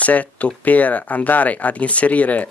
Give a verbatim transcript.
per andare ad inserire